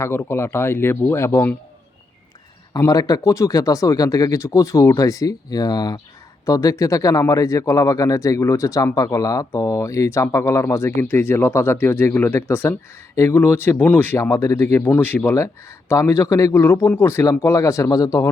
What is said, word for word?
সাগর কলাটাই লেবু এবং আমার একটা কচু ক্ষেত আছে, ওইখান থেকে কিছু কচু উঠাইছি। তো দেখতে থাকেন আমার এই যে কলা বাগানের যেগুলো হচ্ছে চাম্পা কলা। তো এই চাম্পা কলার মাঝে কিন্তু এই যে লতা জাতীয় যেগুলো দেখতেছেন এগুলো হচ্ছে বনশি, আমাদের এদিকে বনশি বলে। তো আমি যখন এগুলো রোপণ করছিলাম কলা গাছের মাঝে তখন